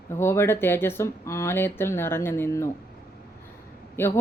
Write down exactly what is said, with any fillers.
യഹോവയുടെ തേജസ്സും ആലയത്തിൽ നിറഞ്ഞു നിന്നു. യഹോ